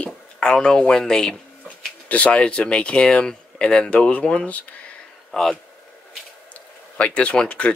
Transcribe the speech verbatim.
I don't know when they decided to make him, and then those ones. Uh, like this one could